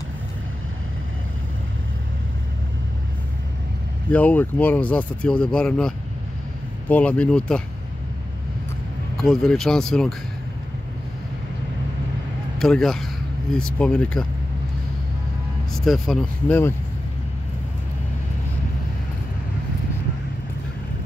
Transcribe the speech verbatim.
Ja uvijek moram zastati ovdje barem na pola minuta kod veličanstvenog trga i spomenika Stefanu Nemanji.